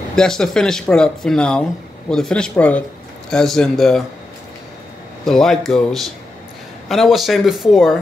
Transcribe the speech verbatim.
That's the finished product for now. Well, the finished product, as in the the light goes. And I was saying before,